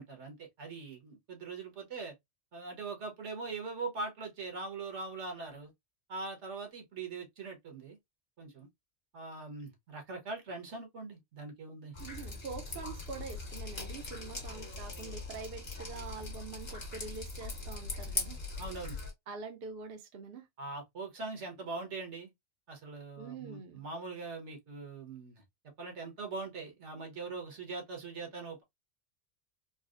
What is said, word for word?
అంటారు అంతే. అది కొద్ది రోజులు పోతే ఆహ్, అంటే ఒకప్పుడేమో ఏవేవో పాటలొచ్చాయి. 'రాములో రాములో' అన్నారు. ఆ తర్వాత ఇప్పుడు ఇది వచ్చినట్టుంది కొంచెం. ఆహ్, హ్మ్. రకరకాల ట్రెండ్స్ అనుకోండి. దానికేముంది. హుహు. ఫోక్ సాంగ్స్ కూడా ఇష్టమేనండి. సినిమా సాంగ్స్ కాకుండా ప్రైవేట్‌గా ఆల్బమ్ అని చెప్పి రిలీజ్ చేస్తా ఉంటారు కదా! అవునవును. అలాంటివి గూడా ఇష్టమేనా? ఆ ఫోక్ సాంగ్స్ ఎంత బావుంటాయండి. అసలు హ్మ్. హ్మ్. మామూలుగా మీకు హ్మ్, చెప్పాలంటే ఎంతో బావుంటాయి. ఆ మధ్య ఎవరో 'సుజాత సుజాత' అని ఓ